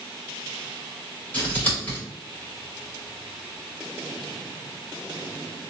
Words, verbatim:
(no speech)